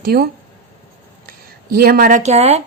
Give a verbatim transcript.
हूँ। ये हमारा क्या है,